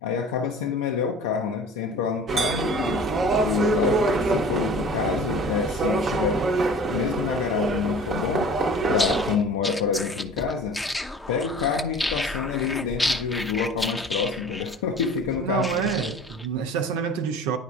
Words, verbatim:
Aí acaba sendo melhor o carro, né? Você entra lá no carro e Ah, sim, pô, coloca aqui então. no caso, é, se não Sarasco tiver aí. mesmo na garagem muito bom, para quem mora fora dentro de casa, pega o carro e estaciona ali dentro do, do local mais próximo, entendeu? E fica no Não, carro. é. Estacionamento de shopping.